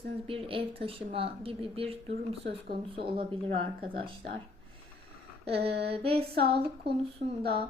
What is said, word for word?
bir ev taşıma gibi bir durum söz konusu olabilir arkadaşlar. Ee, ve sağlık konusunda